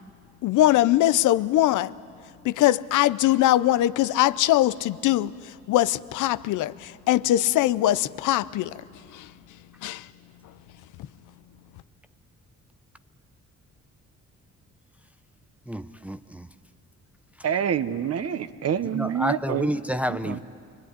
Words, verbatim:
want to miss a one because I do not want it, because I chose to do what's popular and to say what's popular. Mm, mm, mm. Amen. Amen. You know, I think we need to have an